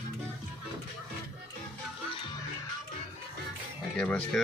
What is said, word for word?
Pakai masker.